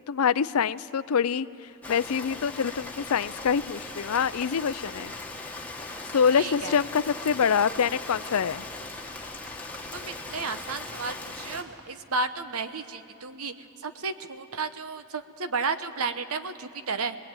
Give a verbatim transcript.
तुम्हारी साइंस तो थोड़ी वैसी थी, तो चलो तुमकी साइंस का ही पूछते हो। हाँ, इजी क्वेश्चन है। सोलर सिस्टम का सबसे बड़ा प्लैनेट कौन सा है? तुम इतने आसान सवाल पूछ रहे हो, इस बार तो मैं ही जीतूंगी। सबसे छोटा जो सबसे बड़ा जो प्लैनेट है वो जुपिटर है।